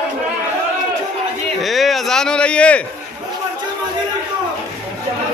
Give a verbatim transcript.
ए अजान हो रही है।